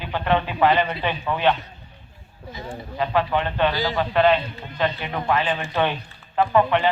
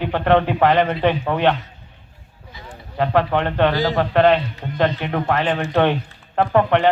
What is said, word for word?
पत्रावरती पाहायला मिळतोय, पाहूया. चार पाच बॉलनंतर रनअप असणार आहे. सुंदर चेंडू पाहायला मिळतोय, टप्पा पडल्या